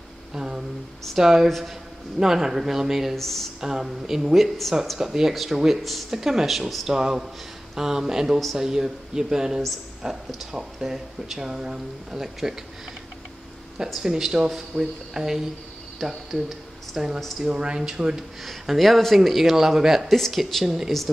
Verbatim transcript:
um, stove, nine hundred millimetres um, in width, so it's got the extra width, the commercial style, um, and also your, your burners at the top there, which are um, electric. That's finished off with a ducted stainless steel range hood. And the other thing that you're going to love about this kitchen is the